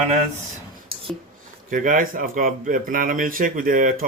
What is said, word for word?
Bananas. Okay guys, I've got a banana milkshake with a